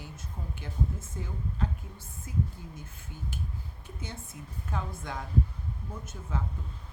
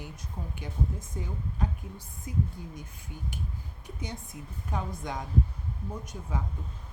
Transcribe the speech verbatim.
com o que aconteceu, aquilo signifique que tenha sido causado, motivado